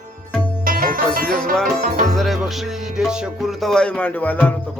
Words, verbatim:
پس میزبان زره بخشي ډېر شکر ته وایم انډیوالانو ته